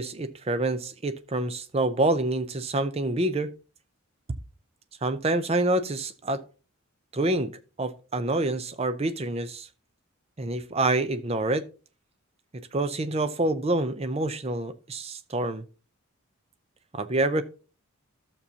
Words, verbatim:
it prevents it from snowballing into something bigger. Sometimes I notice a twinge of annoyance or bitterness, and if I ignore it, it goes into a full blown emotional storm. Have you ever